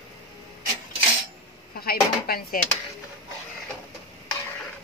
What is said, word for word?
Kakaibang pansit.